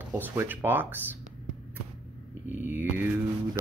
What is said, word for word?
pull switch box. You